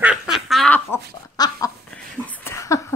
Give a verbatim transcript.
Ow. Ow. Stop.